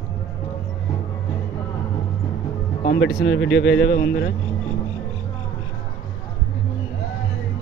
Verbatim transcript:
কম্পিটিশনের ভিডিও পেয়ে যাবে বন্ধুরা।